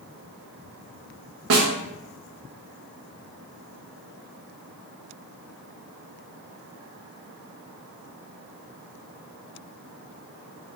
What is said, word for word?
(no speech)